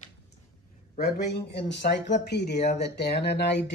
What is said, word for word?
Red Wing Encyclopedia that Dan and I did.